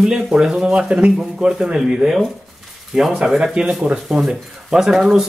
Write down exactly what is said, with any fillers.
Por eso no va a hacer ningún corte en el video. Y vamos a ver a quién le corresponde. Voy a cerrar los